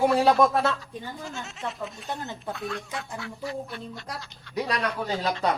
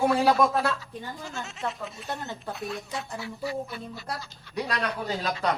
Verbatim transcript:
Kung manghilabot ka na. Tinangon na ka, pabutan na nagpapilit ka. Ano mo to, kunin mo ka. Di na na ako nahilabtan.